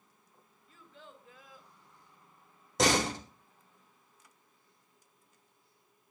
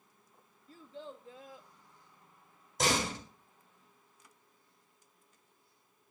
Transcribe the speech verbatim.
You go, girl.